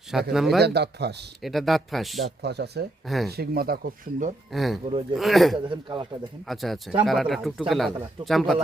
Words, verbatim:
সাত নাম্বার দাঁত ফাঁস, এটা দাঁত ফাঁস, দাঁত ফাঁস আছে। হ্যাঁ, সিংমাটা খুব সুন্দর। হ্যাঁ, গরু যে দেখেন কালারটা দেখেন। আচ্ছা আচ্ছা, কালারটা টুকটুকে লাল, চাম্পা।